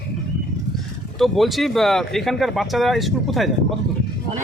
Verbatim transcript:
তো বলছি এখানকার বাচ্চারা স্কুল কোথায় যায়, কত দূরে?